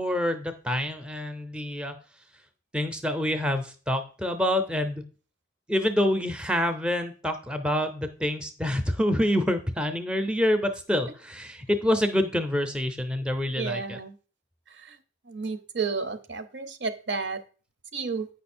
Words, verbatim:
for the time and the uh, things that we have talked about. And even though we haven't talked about the things that we were planning earlier, but still, it was a good conversation and I really like it. Yeah, me too. Okay, I appreciate that. See you.